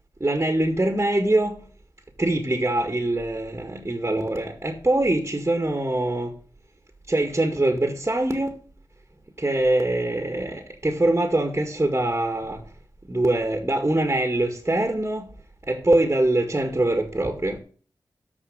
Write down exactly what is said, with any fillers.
L'anello intermedio triplica il, il valore. E poi ci sono, c'è il centro del bersaglio che, che è formato anch'esso da, due, da un anello esterno e poi dal centro vero e proprio.